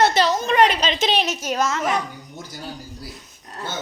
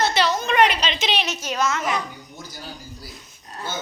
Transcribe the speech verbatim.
உங்களோட பர்த்டே இன்னைக்கு வாங்க.